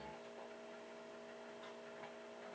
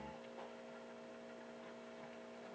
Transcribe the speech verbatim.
(no speech)